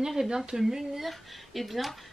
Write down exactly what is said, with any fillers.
et bien te munir et bien